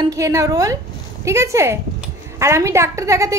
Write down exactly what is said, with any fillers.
খেয়ে নাও রোল, ঠিক আছে? আর আমি ডাক্তার দেখাতে